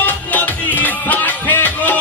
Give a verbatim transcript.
(no speech)